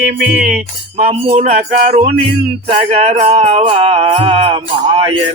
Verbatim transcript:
మమ్ముల కరుణించగరావా మాయ